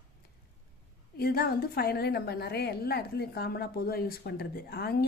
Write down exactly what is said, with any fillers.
இதுதான் வந்து ஃபைனலி நம்ம நிறைய எல்லா இடத்துலையும் காமனாக பொதுவாக யூஸ் பண்ணுறது. ஆங்கில